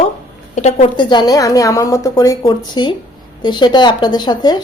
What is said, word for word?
এটা করতে জানে, আমি আমার মতো করেই করছি, তো সেটাই আপনাদের সাথে